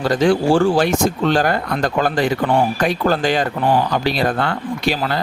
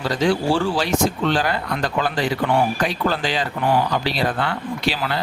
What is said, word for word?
ஒரு வயசுக்குள்ளர அந்த குழந்தை இருக்கணும், கை குழந்தையாக இருக்கணும் அப்படிங்கிறது தான் முக்கியமான